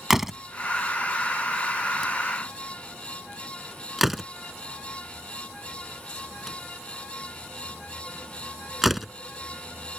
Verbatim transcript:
(no speech)